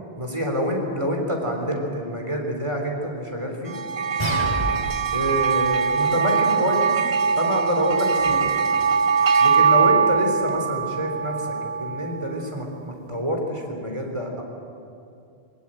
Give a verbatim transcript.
نصيحة لو انت لو انت اتعلمت المجال بتاعك انت اللي شغال فيه اه متمكن كويس، انا اقدر اقول لك سيب. لكن لو انت لسه مثلا شايف نفسك ان انت لسه ما اتطورتش في المجال ده، لا